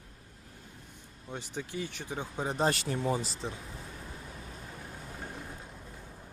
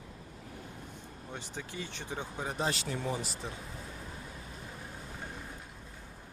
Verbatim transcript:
Ось такий чотирьохпередачний монстр.